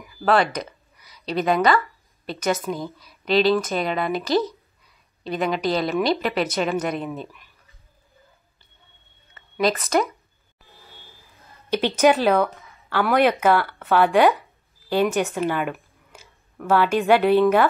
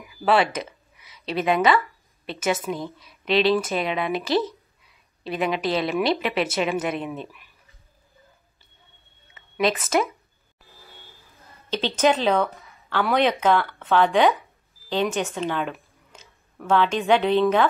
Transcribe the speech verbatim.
Bird. ఈ విధంగా పిక్చర్స్ని reading చేయడానికి ఈ విధంగా టీఎల్ఎంని ప్రిపేర్ చేయడం జరిగింది. నెక్స్ట్, ఈ పిక్చర్లో అమ్ము యొక్క ఫాదర్ ఏం చేస్తున్నాడు? What is the doing of